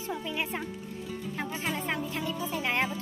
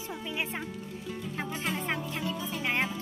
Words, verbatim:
something that sound. How can I sound? Can we post it now?